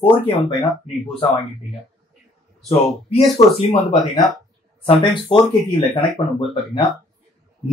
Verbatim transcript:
Four K வந்து பார்த்தீங்கன்னா நீங்கள் புதுசாக வாங்கியிருப்பீங்க. So B S four slim வந்து பார்த்தீங்கன்னா சம்டைம்ஸ் ஃபோர் கே டிவியில் கனெக்ட் பண்ணும்போது பார்த்தீங்கன்னா